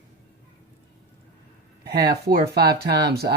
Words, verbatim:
have four or five times